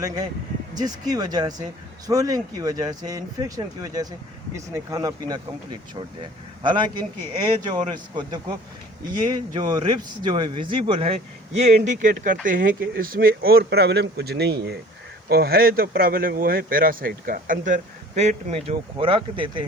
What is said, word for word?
है, जिसकी वजह से स्वेलिंग की वजह से इन्फेक्शन की वजह से किसी ने खाना पीना कंप्लीट छोड़ दिया है। हालांकि इनकी एज और इसको देखो, ये जो रिब्स जो है विजिबल है, ये इंडिकेट करते हैं कि इसमें और प्रॉब्लम कुछ नहीं है, और है तो प्रॉब्लम वो है पैरासाइट का। अंदर पेट में जो खुराक देते हैं